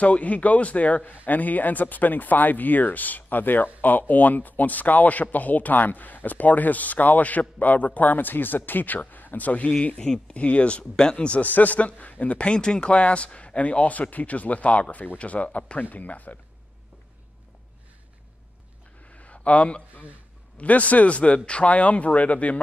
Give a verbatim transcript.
So he goes there, and he ends up spending five years uh, there uh, on, on scholarship the whole time. As part of his scholarship uh, requirements, he's a teacher. And so he, he, he is Benton's assistant in the painting class, and he also teaches lithography, which is a, a printing method. Um, this is the triumvirate of the American